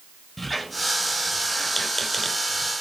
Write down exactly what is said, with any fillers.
(no speech)